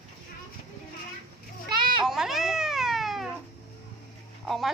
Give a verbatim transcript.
ออกมาแล้วออกมา